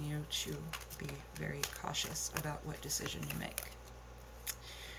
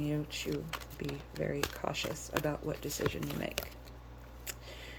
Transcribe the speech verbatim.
you to be very cautious about what decision you make.